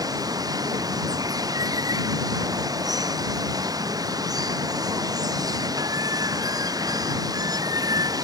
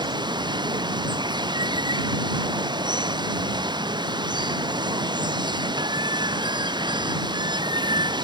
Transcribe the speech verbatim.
(no speech)